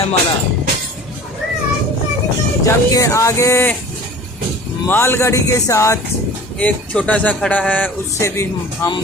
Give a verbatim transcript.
हमारा, जबकि आगे मालगाड़ी के साथ एक छोटा सा खड़ा है, उससे भी हम